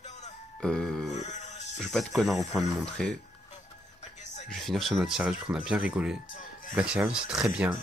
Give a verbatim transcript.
Euh, j'ai pas de connard au point de montrer. Je vais finir sur notre sérieux parce qu'on a bien rigolé. Black Serum c'est très bien,